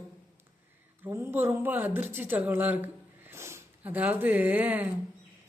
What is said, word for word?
ரொம்ப ரொம்ப அதிர்ச்சி தகவலாக இருக்குது. அதாவது